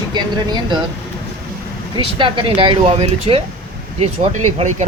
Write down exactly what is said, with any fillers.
કેન્દ્રની અંદર ક્રિષ્ના કરીને રાયડું આવેલું છે, જે ચોટેલી ફળી